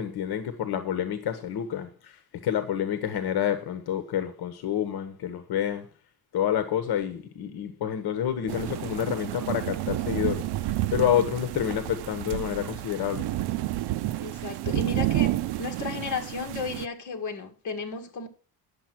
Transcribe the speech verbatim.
entienden que por la polémica se lucran. Es que la polémica genera de pronto que los consuman, que los vean, toda la cosa y, y- y, pues entonces utilizan eso como una herramienta para captar seguidores, pero a otros los termina afectando de manera considerable. Exacto. Y mira que nuestra generación, yo diría que, bueno, tenemos como